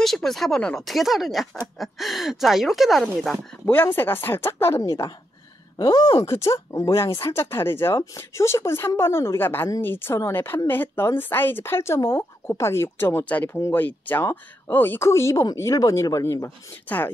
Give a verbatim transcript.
식분 사 번은 어떻게 다르냐. 자, 이렇게 다릅니다. 모양새가 살짝 다릅니다. 어, 그쵸? 모양이 살짝 다르죠. 휴식분 삼 번은 우리가 만 이천 원에 판매했던 사이즈 팔 점 오 곱하기 육 점 오짜리 본 거 있죠. 어, 그거 이 번, 일 번, 일 번, 일 번. 자,